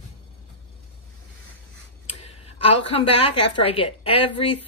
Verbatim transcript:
I'll come back after I get everything